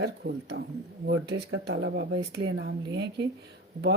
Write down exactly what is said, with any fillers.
खोलता हूँ। गोदरेज का ताला बाबा इसलिए नाम लिए हैं कि बहुत